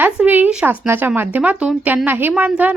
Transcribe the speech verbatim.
त्याचवेळी शासनाच्या माध्यमातून त्यांना हे मानधन